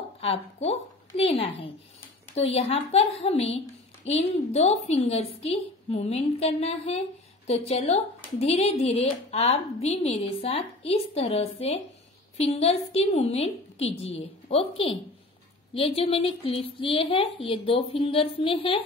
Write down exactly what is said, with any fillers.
आपको लेना है। तो यहाँ पर हमें इन दो फिंगर्स की मूवमेंट करना है। तो चलो धीरे धीरे आप भी मेरे साथ इस तरह से फिंगर्स की मूवमेंट कीजिए। ओके, ये जो मैंने क्लिप्स लिए हैं ये दो फिंगर्स में है।